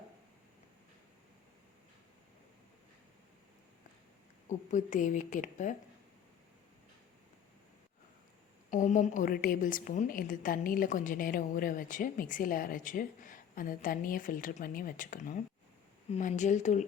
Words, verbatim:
உப்பு தேவைக்கேற்ப, ஓமம் ஒரு டேபிள் ஸ்பூன். இது தண்ணியில் கொஞ்சம் நேரம் ஊற வச்சு மிக்சியில் அரைச்சி அந்த தண்ணியை ஃபில்ட்ரு பண்ணி வச்சுக்கணும். மஞ்சள் தூள்